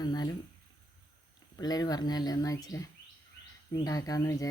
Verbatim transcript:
എന്നാലും പിള്ളേർ പറഞ്ഞല്ലേ എന്നാൽ ഇച്ചിരി ഉണ്ടാക്കാമെന്ന് വിചാരിച്ചു.